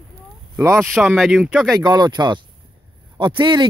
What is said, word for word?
Lassan megyünk, csak egy galocsasz. A célig